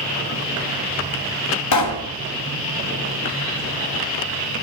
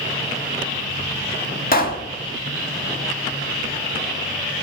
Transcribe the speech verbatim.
(no speech)